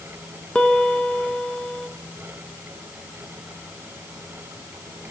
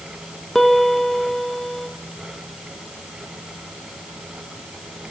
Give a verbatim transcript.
(no speech)